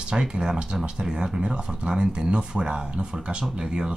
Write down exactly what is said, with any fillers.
Strike, que le da más tres más cero y da el primero. Afortunadamente no, fuera, no fue el caso, le dio dos